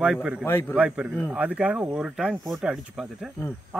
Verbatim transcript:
வாய்ப்பு இருக்கு வாய்ப்பு இருக்கு அதுக்காக ஒரு டேங்க் போட்டு அடிச்சு பார்த்துட்டு